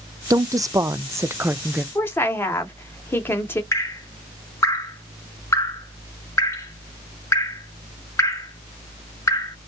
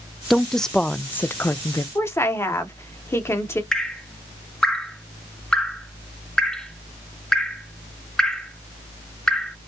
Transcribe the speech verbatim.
"Don't despond," said Carton Drip. "Of course I have," he continued.